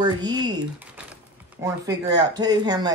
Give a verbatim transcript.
Where you want to figure out too how much